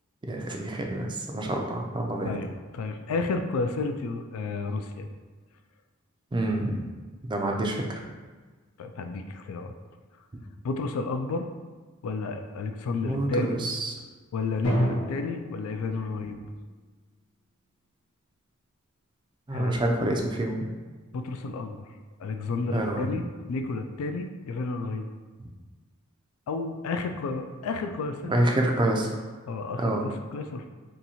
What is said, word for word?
يا دي حلو، بس ما شاء الله الله طيب بارك. طيب آخر قيصرة آه، روسيا. امم ده ما عنديش فكرة. طيب هديك اختيارات: بطرس الأكبر، ولا ألكسندر الثاني، بطرس. ولا نيكون الثاني، ولا إيفان المريض؟ أنا مش عارف الاسم فيهم. بطرس الأكبر، ألكسندر آه. الثاني، نيكولا الثاني، إيفان المريض. أو آخر قي... آخر قيصرة. آخر قيصر. اه آخر اه. قيصر قيصر